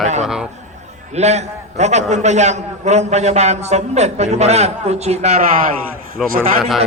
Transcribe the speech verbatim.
และขอขอบคุณไปยังโรงพยาบาลสมเด็จพระยุพราชกุชินารายณ์